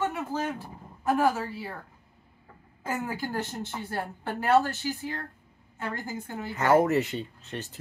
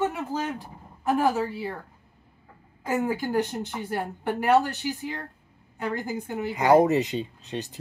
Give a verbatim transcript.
wouldn't have lived another year in the condition she's in. But now that she's here, everything's going to be great. How old is she? She's two.